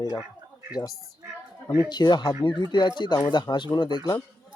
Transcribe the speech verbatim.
এই দেখো জাস্ট আমি খেয়ে হাত মুখ ধুইতে যাচ্ছি, তার মধ্যে হাঁসগুলো দেখলাম